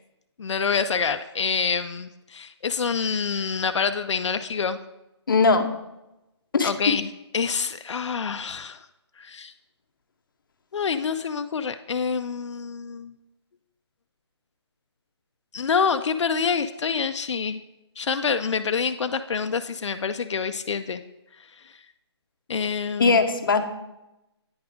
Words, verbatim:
No lo voy a sacar. Em, ¿es un aparato tecnológico? No. Ok, es... ah. Ay, no se me ocurre. Em, No, qué perdida que estoy, Angie. Ya me per- me perdí en cuántas preguntas y se me parece que voy siete. Em, Diez, va.